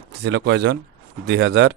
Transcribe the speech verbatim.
ছিল কয়জন? দুই হাজার